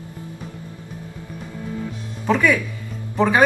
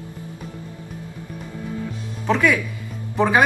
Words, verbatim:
¿Por qué? Porque a